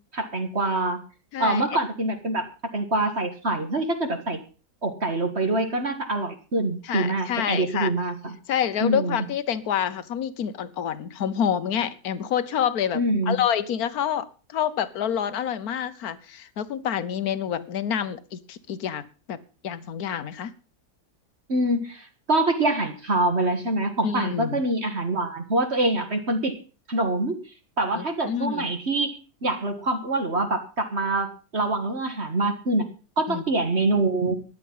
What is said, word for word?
ผัดแตงกวาใช่เออเมื่อก่อนจะกินแบบเป็นแบบผัดแตงกวาใส่ไข่เฮ้ยถ้าเกิดแบบใส่อกไก่ลงไปด้วยก็น่าจะอร่อยขึ้นค่ะดีมากใช่เป็นไอเดียที่ค่ะดีมากค่ะใช่แล้วอืด้วยคมวามที่แตงกวาค่ะเขามีกลิ่นอ่อนๆหอมๆเงี้ยแอมโคตรชอบเลยแบอืบมอร่อยกินก็เข้าวข้าวแบบร้อนๆอร่อยมากค่ะแล้วคุณป่านมีเมนูแบบแนะนำอีกอีกอย่างแบบอย่างสองอย่างไหมคะอืมก็เมื่อกี้อาหารคาวไปแล้วใช่ไหมขออืงป่านก็จะมีมอาหารหวานเพราะว่าตัวเองอ่ะเป็นคนติดขนมแต่ว่าถ้าเกิดอืช่วงไหนมที่อยากลดความอ้วนหรือว่าแบบกลับมาระวังเรื่องอาหารมากขึ้นอ่ะก็อืมจะเปลี่ยนเมนู